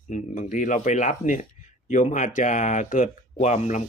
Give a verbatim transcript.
บางทีเราไปรับเนี่ยโยมอาจจะเกิดความร